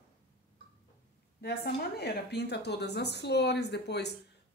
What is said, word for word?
Dessa maneira, pinta todas as flores, depois